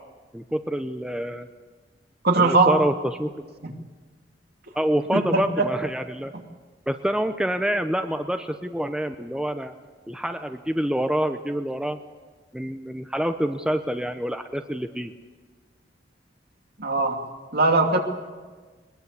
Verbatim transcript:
من كتر ال كتر الإثارة والتشويق. اه وفاضة برضه يعني لا. بس انا ممكن انام، لا ما اقدرش اسيبه وانام، اللي هو انا الحلقة بتجيب اللي وراها بتجيب اللي وراها من من حلاوة المسلسل يعني والاحداث اللي فيه. اه لا لا بجد